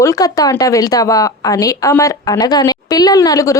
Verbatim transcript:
కోల్కతా అంట వెళ్తావా అని అమర్ అనగానే పిల్లలు నలుగురు